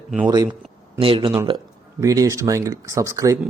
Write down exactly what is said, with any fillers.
നൂറയും നേരിടുന്നുണ്ട്. വീഡിയോ ഇഷ്ടമായെങ്കിൽ സബ്സ്ക്രൈബ്